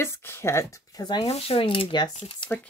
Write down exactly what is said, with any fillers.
this kit, because I am showing you, yes, it's the